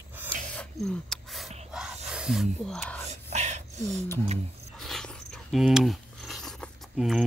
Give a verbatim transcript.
음. 음. 우와. 음. 음. 음.